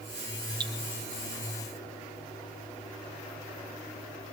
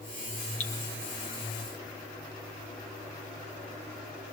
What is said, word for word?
(no speech)